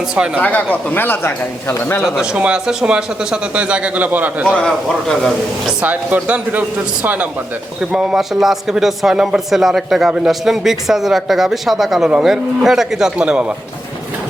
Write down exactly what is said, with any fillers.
ছয় না জায়গা কত মেলা জায়গা ইনশাআল্লাহ মেলা তো সময় আছে সময়ের সাথে সাথে তো এই জায়গাগুলো ভরাট হয়ে যাবে ভরাট হয়ে যাবে সাইড করে দেন ভিডিও ছয় নাম্বার দেখ ওকে মামা মাশাআল্লাহ আজকে ভিডিও ছয় নাম্বার ছেলে আরেকটা গাভী আসলেন বিগ সাইজের একটা গাভী সাদা কালো রঙের এটা কি জাত মানে মামা